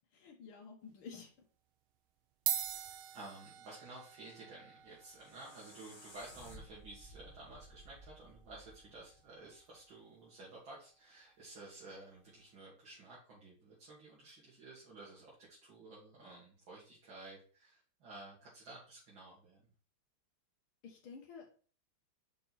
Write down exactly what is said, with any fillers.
Ja, hoffentlich. Ähm, was genau fehlt dir denn jetzt, äh, ne? Also du du weißt noch ungefähr, wie's, äh, damals geschmeckt hat und du weißt jetzt, wie das, äh, ist, was du selber backst. Ist das, äh, wirklich nur Geschmack und die Würzung, die unterschiedlich ist, oder ist es auch Textur, ähm, Feuchtigkeit? Äh, kannst du da 'n bisschen genauer werden? Ich denke